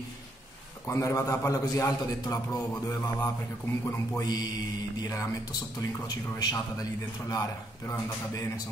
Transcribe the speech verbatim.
quando è arrivata la palla così alta ho detto la provo, dove va va, perché comunque non puoi dire la metto sotto l'incrocio in rovesciata da lì dentro l'area, però è andata bene.